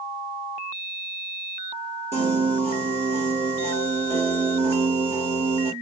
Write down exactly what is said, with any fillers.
(no speech)